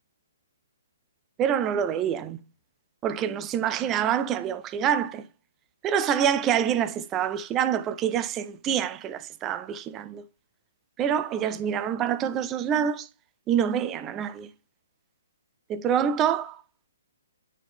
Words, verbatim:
pero no lo veían, porque no se imaginaban que había un gigante, pero sabían que alguien las estaba vigilando, porque ellas sentían que las estaban vigilando, pero ellas miraban para todos los lados y no veían a nadie. De pronto